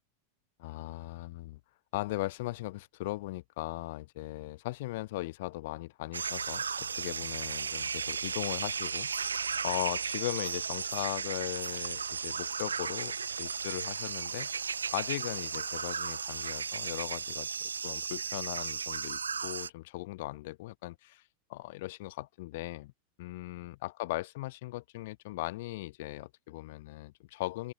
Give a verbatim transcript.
아. 아 근데 말씀하신 거 계속 들어보니까 이제 사시면서 이사도 많이 다니셔서 어떻게 보면은 좀 계속 이동을 하시고 어 지금은 이제 정착을 이제 목적으로 이제 입주를 하셨는데 아직은 이제 개발 중인 단계여서 여러 가지가 쪼끔 불편한 점도 있고 좀 적응도 안 되고 약간 어 이러신 것 같은데 음 아까 말씀하신 것 중에 좀 많이 이제 어떻게 보면은 좀 적응이